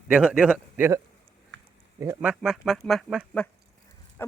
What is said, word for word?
เดี๋ยวเหอะเดี๋ยวเหอะเดี๋ยวเหอะเดี๋ยวเหอะมามามามามามา